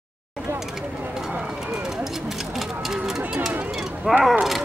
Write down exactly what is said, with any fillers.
Ah!